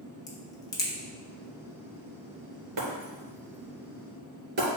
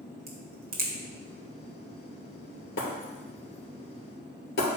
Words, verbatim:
(no speech)